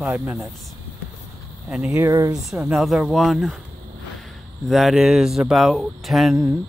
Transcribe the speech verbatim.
five minutes. And here's another one that is about ten